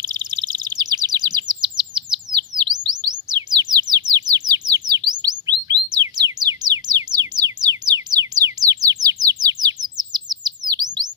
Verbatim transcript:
(no speech)